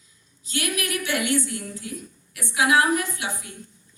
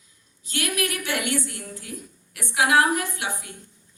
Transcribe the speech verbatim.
ये मेरी पहली जीन थी। इसका नाम है फ्लफी।